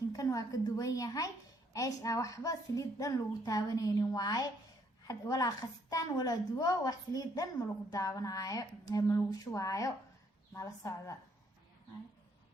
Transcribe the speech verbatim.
kan waa ka duwan yahay ايش waxba saliid dhan lagu taabanaynin waaye wala qastaan wala duwo wax saliid dhan ma lagu taabanaayo ma lagu shuwaayo mala socda